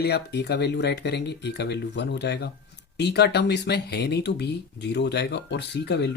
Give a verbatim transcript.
पहले आप ए का वैल्यू राइट करेंगे, ए का वैल्यू वन हो जाएगा, टी का टर्म इसमें है नहीं तो बी जीरो हो जाएगा और सी का वैल्यू